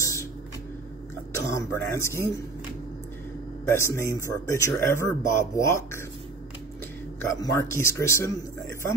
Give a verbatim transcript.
Got Tom Bernansky. Best name for a pitcher ever, Bob Walk. Got Marquise Grissom. If I'm